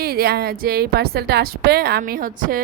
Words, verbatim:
যে এই পার্সেলটা আসবে আমি হচ্ছে